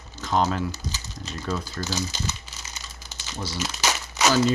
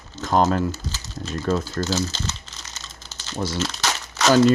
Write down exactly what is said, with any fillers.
common as you go through them. Wasn't unusual.